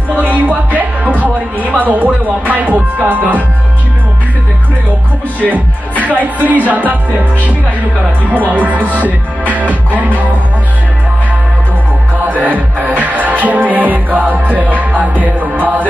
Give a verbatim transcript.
この言い訳の代わりに今の俺はマイクを使うんだ。君も見せてくれよ拳。スカイツリーじゃなくて君がいるから日本は美しい。この島どこかで君が手を挙げるまで